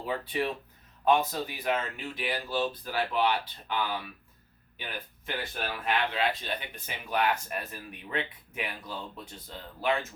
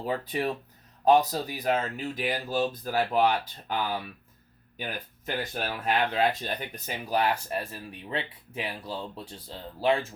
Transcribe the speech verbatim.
work too. Also, these are new Dan globes that I bought um, in a finish that I don't have. They're actually, I think, the same glass as in the Rick Dan globe, which is a large